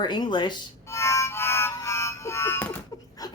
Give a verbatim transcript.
English.